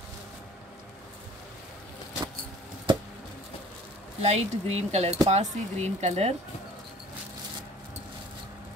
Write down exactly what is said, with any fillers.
light green color, passy green color.